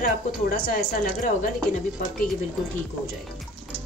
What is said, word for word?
आपको थोड़ा सा ऐसा लग रहा होगा, लेकिन अभी पक के ये बिल्कुल ठीक हो जाएगा।